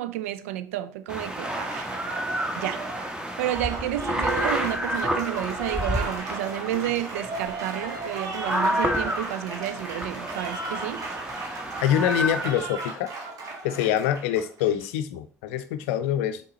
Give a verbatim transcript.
como que me desconectó, fue como de que ya. Pero ya que eres una persona que me lo dice, digo, bueno, quizás en vez de descartarlo, debería tener más tiempo y paciencia de decir, oye, ¿sabes que sí? Hay una línea filosófica que se llama el estoicismo. ¿Has escuchado sobre eso?